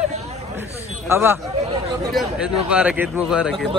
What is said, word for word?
Aba, Eid Mubarak, Eid Mubarak.